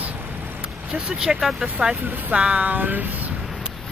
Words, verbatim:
just to check out the sights and the sounds.